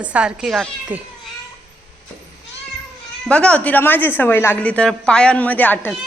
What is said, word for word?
सारखी लागते बघा. तिला माझी सवय लागली तर पायांमध्ये अटक